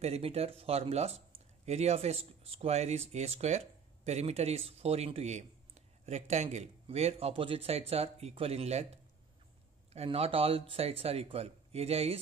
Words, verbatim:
perimeter formulas. Area of a square is a square, perimeter is four into a. Rectangle, where opposite sides are equal in length and not all sides are equal. Area is